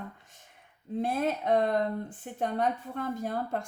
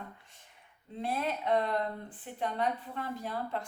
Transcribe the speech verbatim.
Mais euh, c'est un mal pour un bien parce